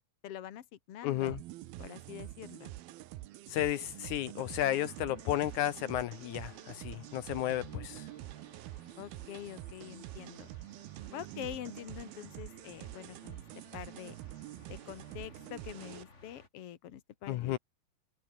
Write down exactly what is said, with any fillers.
Te lo van asignando, Ujú. por así decirlo. Se dis sí, o sea, ellos te lo ponen cada semana y ya, así, no se mueve, pues. Okey, okey, entiendo. Okey, entiendo entonces, eh, bueno, con este par de de contexto que me diste, eh, con este par de Ujú.